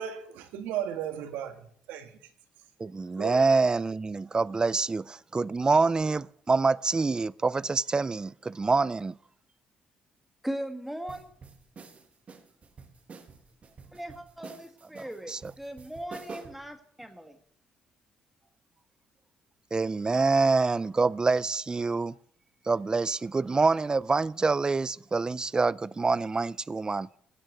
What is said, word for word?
Good morning, everybody. Thank you, Jesus. Amen. God bless you. Good morning, Mama T, Prophetess Temi. Good morning. Good morning, Holy Spirit. Good morning, my family. Amen. God bless you. God bless you. Good morning, Evangelist Valencia. Good morning, mighty woman.